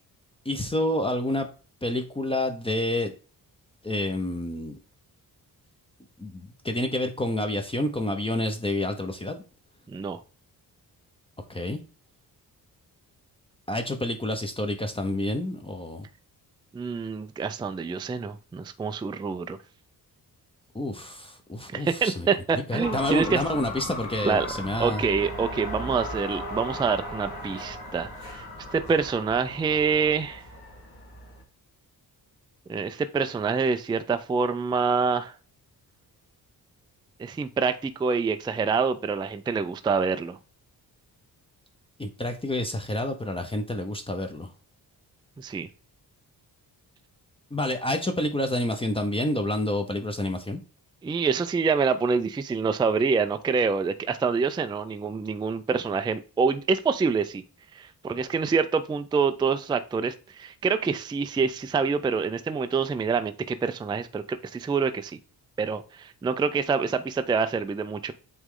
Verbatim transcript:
¿Hizo alguna película de em, que tiene que ver con aviación, con aviones de alta velocidad? No, Ok. ¿Ha hecho películas históricas también? O... Mm, hasta donde yo sé, no, no es como su rubro. Uf, uf, uf, se me complica. ¿Eh? Dame, Tienes algún- que... dame alguna pista porque se me Ok, ha... ok, vamos a hacer, vamos a darte una pista. Este personaje, eh, este personaje de cierta forma es impráctico y exagerado, pero a la gente le gusta verlo. Impráctico y exagerado, pero a la gente le gusta verlo. Sí, Vale, ¿ha hecho películas de animación también, doblando películas de animación? y eso sí ya me la pones difícil, no sabría, no creo. De que- Hasta donde yo sé, no, ningún, ningún personaje. O es posible, sí. Porque es que en cierto punto todos esos actores, creo que sí, sí, sí he sabido, pero en este momento no se me viene a la mente qué personajes, pero creo que estoy seguro de que sí. Pero no creo que esa, esa pista te va a servir de mucho.